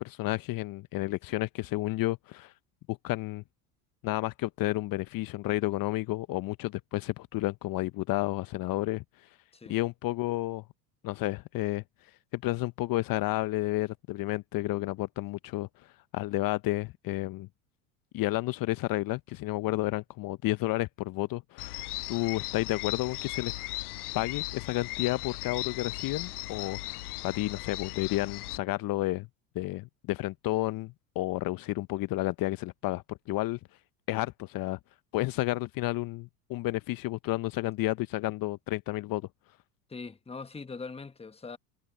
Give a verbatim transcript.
personajes en, en elecciones que según yo buscan nada más que obtener un beneficio, un rédito económico, o muchos después se postulan como a diputados, a senadores, y es Sí. un poco, no sé, eh, siempre se hace un poco desagradable de ver, deprimente, creo que no aportan mucho al debate. Em, y hablando sobre esa regla, que si no me acuerdo eran como diez dólares por voto, ¿tú estáis de acuerdo con que se les pague esa cantidad por cada voto que reciben? ¿O a ti, no sé, pues deberían sacarlo de, de, de frentón o reducir un poquito la cantidad que se les paga? Porque igual es harto, o sea, pueden sacar al final un, un beneficio postulando a ese candidato y sacando treinta mil votos. Sí, no, sí, totalmente. O sea.